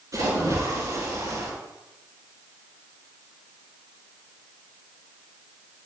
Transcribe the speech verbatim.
(no speech)